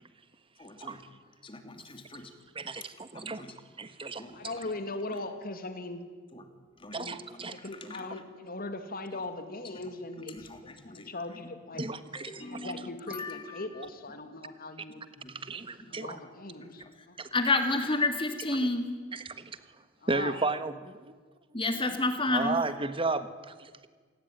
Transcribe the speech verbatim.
I don't really know what all, because I mean, um, in order to find all the games, then they charge you to like, like you're creating a table, so I don't know how you find all the games. I got one hundred fifteen. Is that your final? Yes, that's my final. All right, good job.